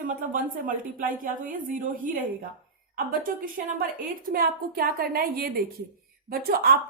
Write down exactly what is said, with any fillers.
मतलब वन से मल्टीप्लाई किया तो ये जीरो ही रहेगा। अब बच्चों क्वेश्चन नंबर एट में आपको क्या करना है ये देखिए। बच्चों आप